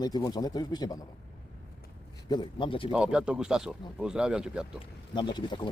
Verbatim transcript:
No i ty włączone, to już byś nie banował. Piotrek, mam dla Ciebie... O, taką... Piatto Gustaso. Pozdrawiam Cię, Piatto. Mam dla Ciebie taką